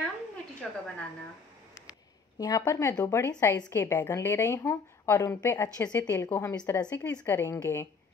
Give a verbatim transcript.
लिट्टी चोखा बनाना। यहाँ पर मैं दो बड़े साइज़ के बैगन ले रही हूँ और उन पे अच्छे से तेल को हम इस तरह से ग्रीस करेंगे।